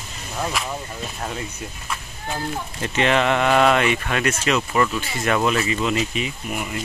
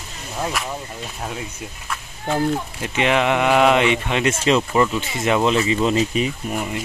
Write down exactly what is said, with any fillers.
ভাল ভাল ভাল লাগিছে এতিয়া ইফালে দিশে ওপৰত উঠি যাব লাগিব নেকি মই